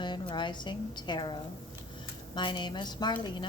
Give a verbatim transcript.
Rising Tarot. My name is Marlena